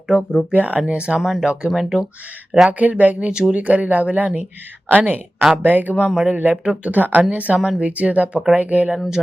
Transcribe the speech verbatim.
laptop, રૂપિયા અને સામાન ડોક્યુમેન્ટો રાખેલ બેગની ચોરી કરી લાવેલાની અને આ બેગમાં મળેલ લેપટોપ તથા અન્ય સામાન વેચી જતા પકડાઈ ગયેલાનું